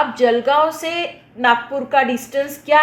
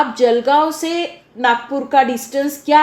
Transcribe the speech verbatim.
अब जलगांव से नागपुर का डिस्टेंस क्या